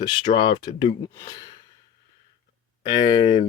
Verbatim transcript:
to strive to do. And